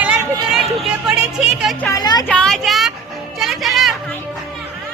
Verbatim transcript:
মেলার ভিতরে ঢুকে পড়েছি, তো চলো যাওয়া যাক। চলো চলো।